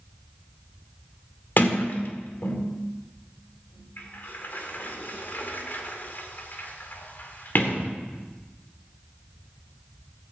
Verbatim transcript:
(no speech)